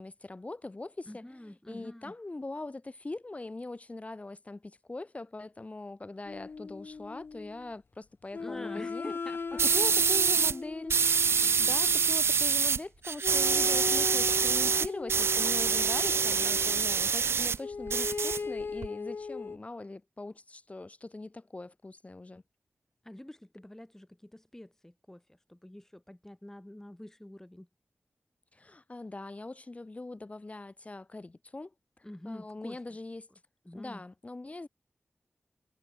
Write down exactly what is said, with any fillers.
месте работы, в офисе. Мгм, И мгм. там была вот эта фирма, и мне очень нравилось там пить кофе, поэтому, когда я оттуда ушла, то я просто поехала в М. магазин и купила такую же модель. Да, купила такую же модель, потому что я не видела смысла экспериментировать, если мне уже нравится одно и то же, значит, мне точно будет вкусно, и зачем, мало ли, получится, что что-то не такое вкусное уже. А любишь ли ты добавлять уже какие-то специи к кофе, чтобы еще поднять на на высший уровень? А, да, я очень люблю добавлять а, корицу. Мгм. А, В У меня кофе. даже есть, Мгм. да, но у меня есть